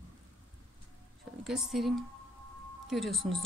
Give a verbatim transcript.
Şöyle göstereyim. Görüyorsunuz